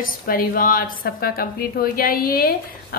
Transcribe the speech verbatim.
परिवार सबका कंप्लीट हो गया ये।